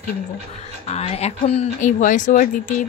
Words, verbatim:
কিনবো। আর এখন এই ভয়েস ওভার দিতে